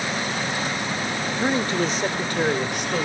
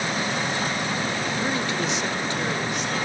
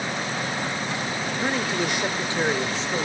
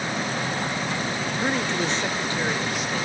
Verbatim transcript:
Turning to his Secretary of State,